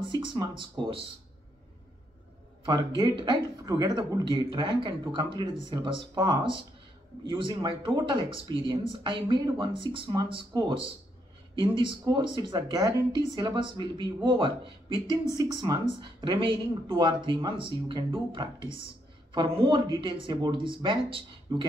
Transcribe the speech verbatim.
six months course. For GATE, right, to get the good GATE rank and to complete the syllabus fast, using my total experience, I made one six months course. In this course, it's a guarantee syllabus will be over within six months, remaining two or three months you can do practice. For more details about this batch, you can